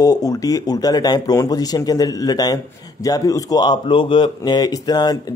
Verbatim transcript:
उल्टी उल्टा लटाएं, prone position के अंदर लटाएं, या फिर उसको आप लोग इस तरह